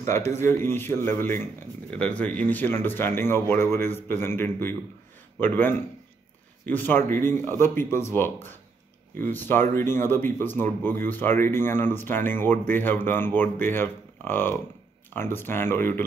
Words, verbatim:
That is your initial leveling, and that is the initial understanding of whatever is presented to you. But when you start reading other people's work, you start reading other people's notebook, you start reading and understanding what they have done, what they have uh, understand or utilize.